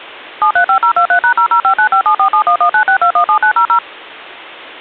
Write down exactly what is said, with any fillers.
(no speech)